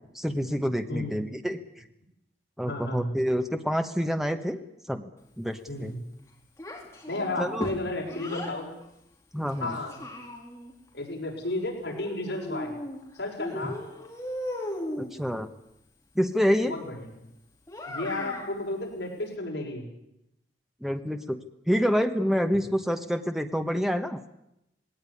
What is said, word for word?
सिर्फ इसी को देखने के हम्म। लिए। और हाँ बहुत ही हाँ। उसके पांच सीजन आए थे, सब बेस्ट ही है। नहीं, अगर आपको चलो। एक अगर वेब सीरीज बताओ, हाँ हाँ। ऐसी वेब सीरीज है थर्टीन रीजंस वाई, सर्च करना, अच्छा, किस पे है ये? बहुत बढ़िया। ये आपको मतलब नेटफ्लिक्स पे मिलेगी। नेटफ्लिक्स पे? ठीक है भाई, फिर मैं अभी इसको सर्च करके देखता हूँ, बढ़िया है ना?